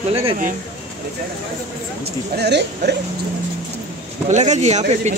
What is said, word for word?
मल्लिका जी, अरे अरे अरे मल्लिका जी यहाँ पे